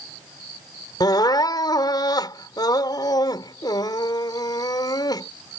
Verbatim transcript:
(no speech)